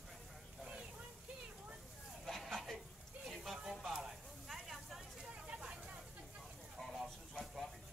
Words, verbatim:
来，请慢工吧来。来两张，现在在好，老师传抓饼。